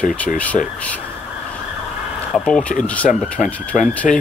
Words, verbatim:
two two six. I bought it in December twenty twenty.